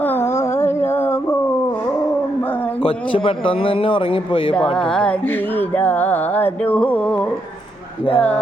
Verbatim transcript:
കൊച്ചു പെട്ടെന്ന് തന്നെ ഉറങ്ങിപ്പോയി പാട്ട്.